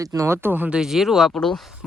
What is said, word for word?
રીતનું હતું સમજો જીરું આપણું